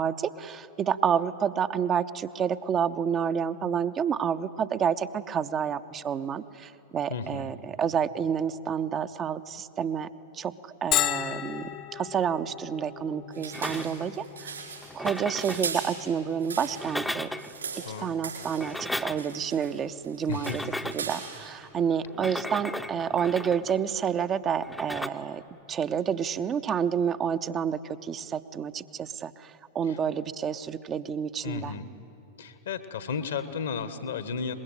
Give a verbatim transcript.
Bir de Avrupa'da, hani, belki Türkiye'de kulağı burnu ağrıyan falan gidiyor ama Avrupa'da gerçekten kaza yapmış olman ve, Hı hı. eee, özellikle Yunanistan'da sağlık sistemi çok, emm, hasar almış durumda ekonomik krizden dolayı. Koca şehirde, Atina buranın başkenti, iki tane hastane açıksa öyle düşünebilirsin cuma gecesi bir de. Hani, o yüzden, eee, orada göreceğimiz şeylere de, eee, şeyleri de düşündüm. Kendimi o açıdan da kötü hissettim açıkçası, onu böyle bir şeye sürüklediğim Hı için de. hı. Evet, kafanın çarptığından aslında acının ya